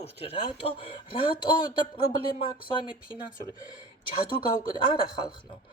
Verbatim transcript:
რატო რატო და პრობლემა აქვს ვაიმე ფინანსური ჯადო გავუკეთე არა ხალხნო